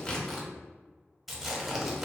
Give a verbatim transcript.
(no speech)